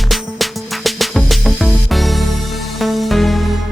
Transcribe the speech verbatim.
(no speech)